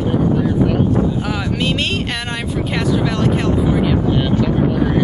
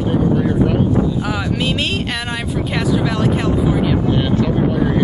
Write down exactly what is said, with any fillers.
From and where you're from? Uh, Mimi, and I'm from Castro Valley, California. And tell me why you're here.